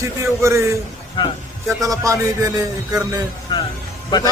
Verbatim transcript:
शेती वगैरे शेताला पाणी देणे करणे